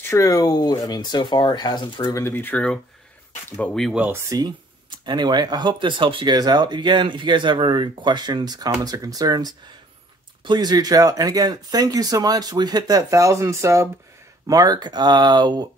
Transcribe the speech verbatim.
true. I mean, so far it hasn't proven to be true, but we will see. Anyway, I hope this helps you guys out. Again, if you guys have any questions, comments, or concerns, please reach out. And again, thank you so much. We've hit that thousand sub mark. Uh,